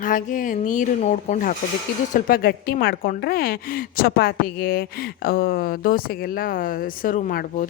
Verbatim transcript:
ಹಾಗೆ ನೀರು ನೋಡ್ಕೊಂಡು ಹಾಕೋಬೇಕು. ಇದು ಸ್ವಲ್ಪ ಗಟ್ಟಿ ಮಾಡಿಕೊಂಡ್ರೆ ಚಪಾತಿಗೆ ದೋಸೆಗೆಲ್ಲ ಸರ್ವ್ ಮಾಡ್ಬೋದು.